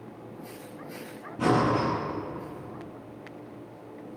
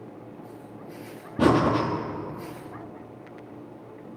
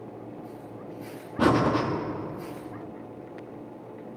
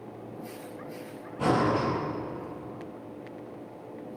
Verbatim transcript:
(no speech)